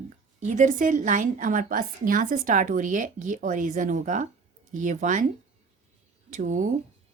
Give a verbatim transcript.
इधर से लाइन हमारे पास यहाँ से स्टार्ट हो रही है, ये ओरिजिन होगा, ये वन टू